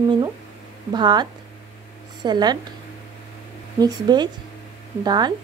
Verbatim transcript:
menu ভাত, salad, mix veg, ডাল,